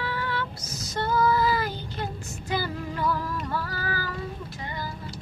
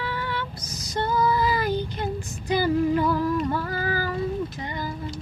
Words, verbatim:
so I can stand on mountains.